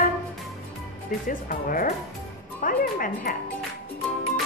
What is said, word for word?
This is our fireman hat.